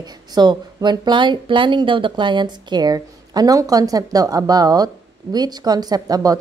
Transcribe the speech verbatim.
So, when pl planning daw the client's care, anong concept daw about, which concept about